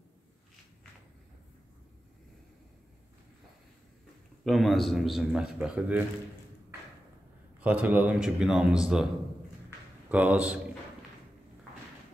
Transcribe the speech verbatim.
Bura mənzilimizin mətbəxidir. Xatırladım ki, binamızda qaz